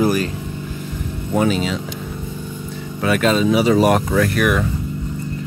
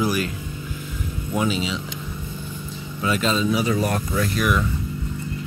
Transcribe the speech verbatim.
really wanting it. But I got another lock right here